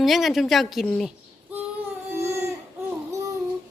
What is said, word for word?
ยังกันชุมเจ้ากินนี่